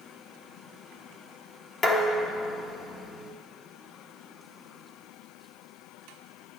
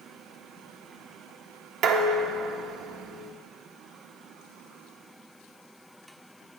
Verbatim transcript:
(no speech)